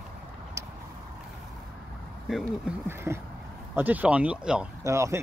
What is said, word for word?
I did try and, oh, I think